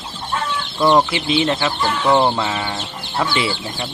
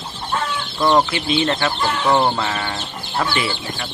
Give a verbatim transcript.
ก็คลิปนี้นะครับผมก็มาอัปเดตนะครับ